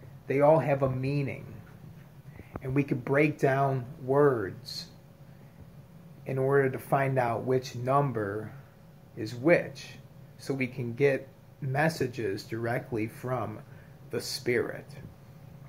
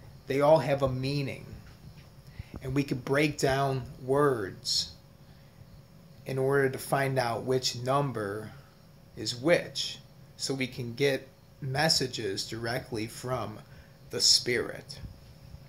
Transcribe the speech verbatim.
They all have a meaning. And we could break down words in order to find out which number is which, so we can get messages directly from the Spirit.